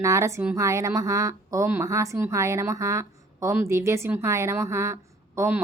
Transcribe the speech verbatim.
నారసింహాయ నమః. ఓం మహాసింహాయ నమః. ఓం దివ్యసింహాయ నమః. ఓం